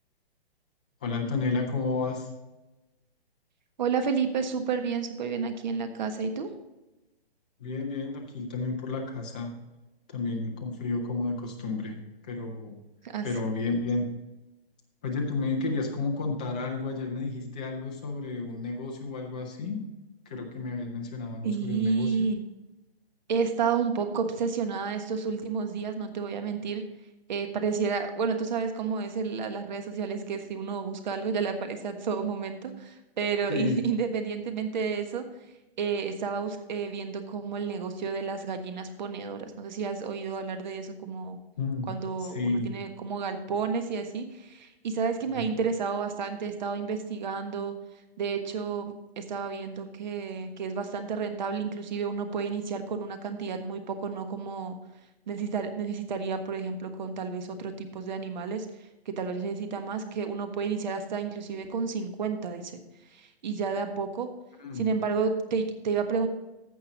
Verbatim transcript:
Hola Antonella, ¿cómo vas? Hola Felipe, súper bien, súper bien aquí en la casa. ¿Y tú? Bien, bien, aquí también por la casa, también con frío como de costumbre, pero, Así. pero bien, bien. Oye, tú me querías como contar algo, ayer me dijiste algo sobre un negocio o algo así, creo que me habías mencionado algo sobre un negocio. Y he estado un poco obsesionada estos últimos días, no te voy a mentir. Eh, pareciera, bueno, tú sabes cómo es el- la- las redes sociales, que si uno busca algo ya le aparece a todo momento, pero in- Sí, independientemente de eso, eh, estaba bus- eh, viendo como el negocio de las gallinas ponedoras. No sé si has oído hablar de eso, como mm, cuando uno sí, tiene como galpones y así. Y sabes que me ha interesado bastante, he estado investigando, de hecho estaba viendo que, que es bastante rentable, inclusive uno puede iniciar con una cantidad muy poco, no como necesitar, necesitaría, por ejemplo, con tal vez otro tipos de animales que tal vez se necesita más, que uno puede iniciar hasta inclusive con cincuenta dice, y ya de a poco. Sin mm, embargo, te, te iba a preguntar.